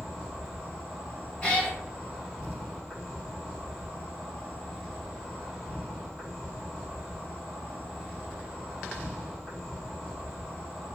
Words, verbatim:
(no speech)